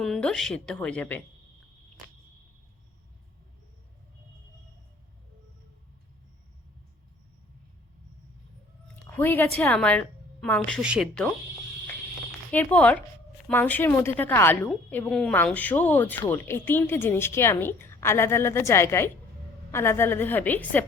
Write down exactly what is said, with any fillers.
সুন্দর সিদ্ধ হয়ে যাবে। হয়ে গেছে আমার মাংস সেদ্ধ। এরপর মাংসের মধ্যে থাকা আলু এবং মাংস ও ঝোল এই তিনটে জিনিসকে আমি আলাদা আলাদা জায়গায় আলাদা আলাদাভাবে সেপারেট